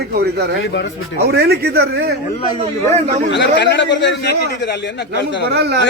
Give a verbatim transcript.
ಅವ್ರು ಏನಕ್ಕಿದ್ದಾರೆ? ಬರಲ್ಲ